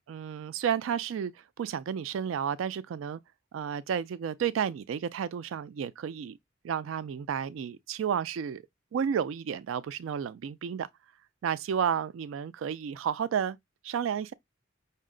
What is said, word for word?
嗯，虽然他是不想跟你深聊啊，但是可能呃，在这个对待你的一个态度上，也可以让他明白你期望是温柔一点的，而不是那种冷冰冰的。那希望你们可以好好的商量一下。